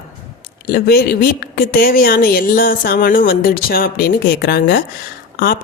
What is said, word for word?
இல்லை வே வீட்டுக்கு தேவையான எல்லா சாமானும் வந்துடுச்சா அப்படின்னு கேட்குறாங்க. ஆப்